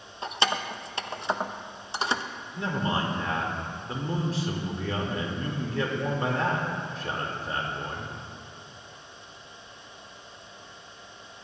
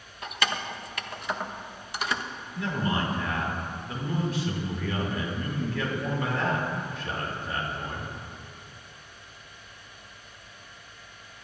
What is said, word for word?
"Never mind, Tad. The moon's soon will be up, and you can get warm by that," shouted the fat boy.